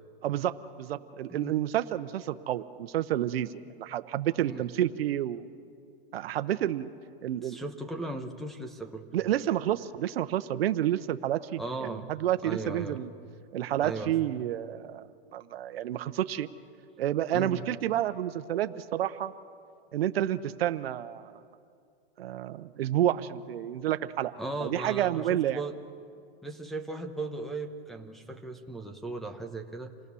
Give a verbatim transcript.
آه بالضبط، بالضبط. ال ال المسلسل مسلسل قوي، مسلسل لذيذ يعني، ح حبيت التمثيل فيه و حبيت ال ال ال شُفته كلّه؟ أنا ما شُفتوش لسه كلّه. ل لسه ما خلصش، لسه ما خلصش، هو بينزل لسه الحلقات فيه، يعني آه، لحد دلوقتي لسه أيوه، بينزل أيوه. الحلقات أيوه فيه ما ما يعني ما خلصتش. آآ ب أنا إمم. مشكلتي بقى في المسلسلات دي الصراحة إن أنت لازم تستنى آآ أسبوع عشان ت ينزل لك الحلقة، آه، فدي حاجة ما أنا شُفت مملة يعني. بر لسه شايف واحد برضه قريب كان مش فاكر اسمه The Soul أو حاجة زي كده.